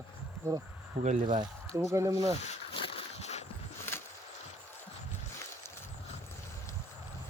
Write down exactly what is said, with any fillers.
শুকাইলি ভাই তো শুকাই নেব না